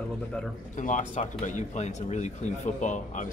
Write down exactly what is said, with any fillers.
a little bit better. And Locks talked about you playing some really clean football. Obviously